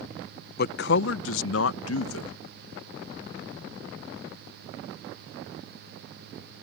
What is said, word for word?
But color does not do that.